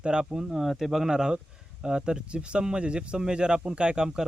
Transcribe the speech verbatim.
तर आपण ते बघणार आहोत. तर जिप्सम म्हणजे जिप्सम मेजर आपण काय काम करतो